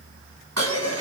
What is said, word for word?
(no speech)